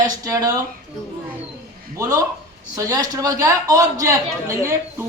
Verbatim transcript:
Suggested, बोलो suggested मतलब क्या है? ऑब्जेक्ट लेंगे टू